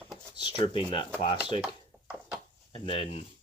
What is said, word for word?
stripping that plastic and then